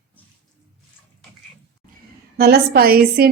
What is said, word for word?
നല്ല സ്പൈസി